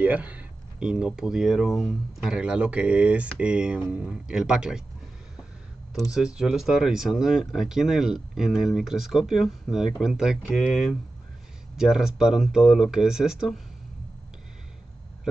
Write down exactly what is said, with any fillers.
y no pudieron arreglar lo que es eh, el backlight. Entonces yo lo estaba revisando aquí en el, en el microscopio. Me doy cuenta que ya rasparon todo lo que es esto.